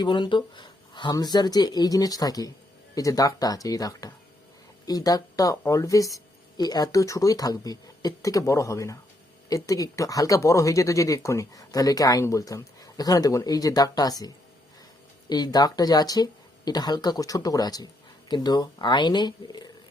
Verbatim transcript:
কি বলুন তো, হামজার যে এই জিনিসটা থাকে, এই যে দাগটা আছে, এই দাগটা এই দাগটা অলওয়েজ এই এত ছোটোই থাকবে, এর থেকে বড় হবে না। এর থেকে একটু হালকা বড় হয়ে যেত যদি এক্ষুনি, তাহলে একে আইন বলতাম। এখানে দেখুন এই যে দাগটা আছে, এই দাগটা যে আছে এটা হালকা ছোট্ট করে আছে, কিন্তু আইনে